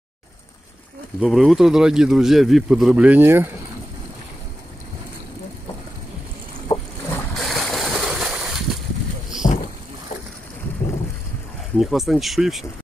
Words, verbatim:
Доброе утро, дорогие друзья! ви ай пи-подробление. Ни хвоста, ни чешуи, все.